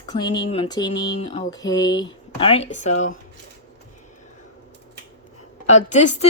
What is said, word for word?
cleaning, maintaining. Okay. All right. So uh, this